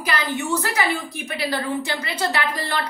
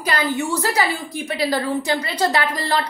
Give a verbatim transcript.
You can use it and you keep it in the room temperature. That will not